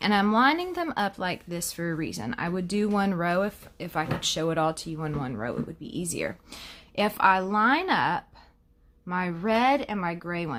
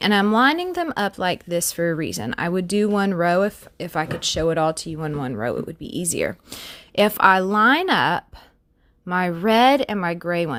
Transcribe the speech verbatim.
And I'm lining them up like this for a reason. I would do one row. If, if I could show it all to you in one row, it would be easier. If I line up my red and my gray one,